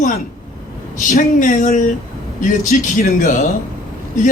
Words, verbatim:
또한 생명을 지키는 거